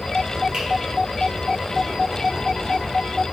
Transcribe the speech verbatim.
(no speech)